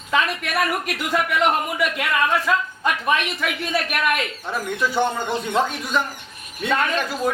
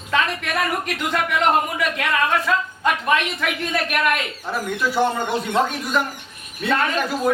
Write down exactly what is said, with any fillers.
તાને પેલા હું કીધું છે પેલો હમુંડો ઘેર આવે છે અઠવાયું થઈ ગયું ને ઘેર આય અરે મી તો છ હમણાં કહું છું માં કીધું છે મી કશું